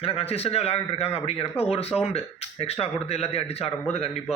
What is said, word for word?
ஏன்னா கன்சிஸ்டண்டாக விளையாண்டுட்டு இருக்காங்க அப்படிங்கிறப்ப ஒரு சவுண்டு எக்ஸ்ட்ரா கொடுத்து எல்லாத்தையும் அடிச்சு ஆடும்போது கண்டிப்பாக